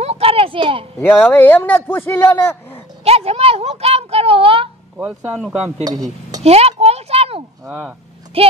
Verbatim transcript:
શું કરે છે? લે હવે એમને જ પૂછી લ્યો ને. એ જમાઈ શું કામ કરો હો? કોલસાનું કામ કરી હે. કોલસાનું? હા.